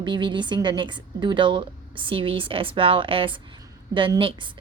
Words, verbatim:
be releasing the next Doodle series as well as the next